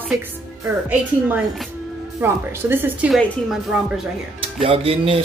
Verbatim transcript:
six or eighteen month rompers. So this is two eighteen month rompers right here. Y'all getting this?